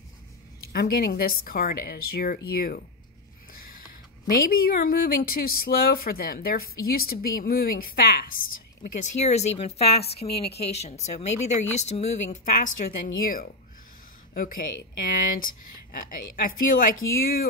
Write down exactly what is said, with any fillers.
I'm getting this card as you're you. Maybe you're moving too slow for them. They're used to be moving fast, because here is even fast communication. So maybe they're used to moving faster than you. Okay, and I feel like you